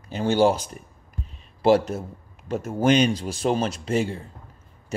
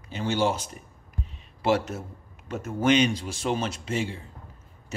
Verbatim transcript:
and we lost it. But the but the wins was so much bigger